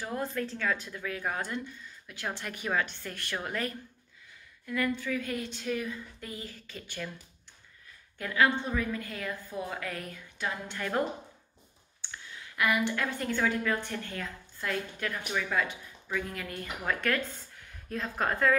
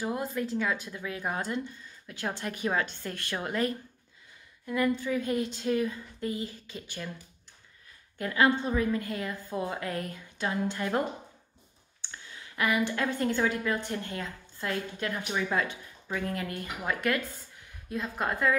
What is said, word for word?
doors leading out to the rear garden, which I'll take you out to see shortly. And then through here to the kitchen. Again, ample room in here for a dining table. And everything is already built in here, so you don't have to worry about bringing any white goods. You have got a very